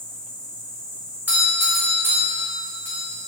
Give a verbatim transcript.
(no speech)